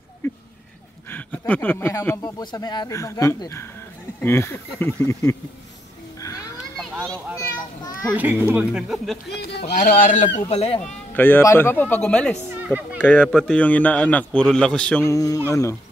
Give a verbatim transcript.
Teka, mayaman po po sa may-ari ng garden. Pang-araw-araw lang. Pang-araw-araw lang po pala yan. Kaya paano pa, pa po pag umalis? Kaya pati yung inaanak, puro lakos yung ano.